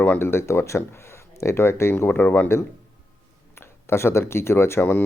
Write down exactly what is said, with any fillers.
Bundle দেখতে পাচ্ছেন, এটাও একটা ইনকিউবেটর বান্ডিল। তার সাথে আর কী কী রয়েছে আমার